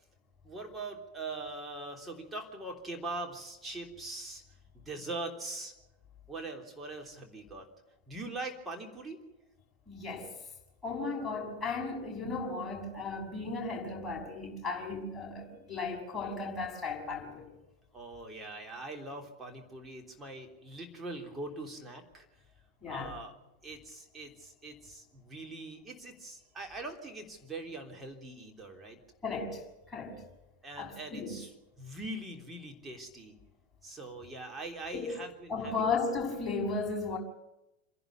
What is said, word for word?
What about uh so we talked about kebabs, chips, desserts. What else? What else have we got? Do you like pani puri? Yes. Oh my God. And you know what? Uh, being a Hyderabadi, I uh, like Kolkata style pani puri. Oh yeah, yeah. I love pani puri. It's my literal go-to snack. Yeah. Uh it's it's it's really it's it's I, I don't think it's very unhealthy either, right? Correct. Correct. And and it's Absolutely. really, really tasty. So yeah, I I It's have been a having. burst of flavors is what